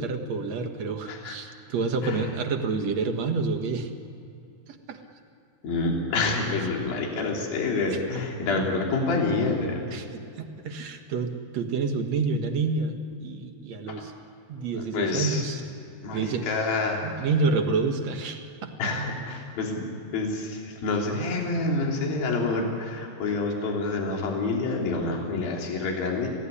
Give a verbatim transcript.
repoblar, pero ¿tú vas a poner a reproducir hermanos o qué? Mm, pues, marica, no sé, güey. Dame una compañía, güey. Tú, tú tienes un niño y una niña y, y a los dieciséis Pues, años me dicen, marica, niño, reproduzca. pues, pues, no sé, güey, no sé, a lo mejor, o digamos, podemos hacer una familia, digamos, una familia así re grande,